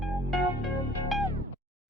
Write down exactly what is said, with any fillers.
(no speech)